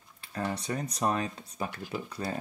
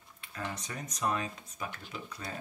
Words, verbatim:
Uh, so inside, it's the back of the booklet,